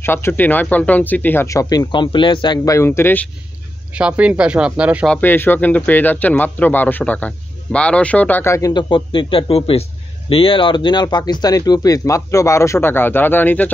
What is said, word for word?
সাতষট্টি নয় পল্টন সিটি হাট শপিং কমপ্লেক্স এক বাই উনত্রিশ শাফিন ফ্যাশন। আপনারা শপে এসেও কিন্তু পেয়ে যাচ্ছেন মাত্র বারোশো টাকায়। বারোশো টাকায় কিন্তু প্রত্যেকটা two piece real original Pakistani two piece মাত্র বারোশো টাকা। যারা যারা নিতে